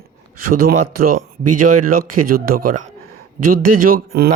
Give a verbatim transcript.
শুধুমাত্র বিজয়ের লক্ষ্যে যুদ্ধ করা। যুদ্ধে যোগ না